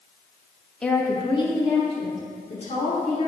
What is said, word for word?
Erica breathed after it. The tall figure